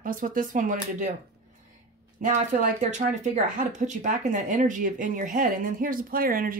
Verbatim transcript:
That's what this one wanted to do. Now I feel like they're trying to figure out how to put you back in that energy of in your head. And then here's the player energy.